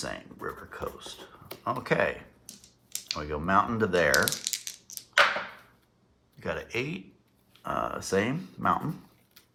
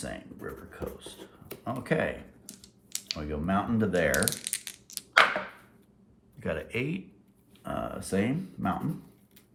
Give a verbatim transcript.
Saying River Coast. Okay. We go mountain to there. Got an eight. Uh, same mountain.